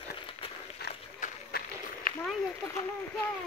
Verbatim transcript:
நான் எடுத்து போனேன்.